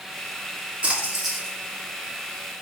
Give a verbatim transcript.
(no speech)